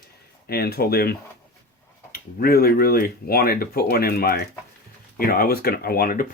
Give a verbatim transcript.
and told him really, really wanted to put one in my, you know, I was gonna, I wanted to